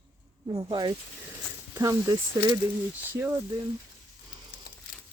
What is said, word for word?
Бувають. Там десь всередині ще один.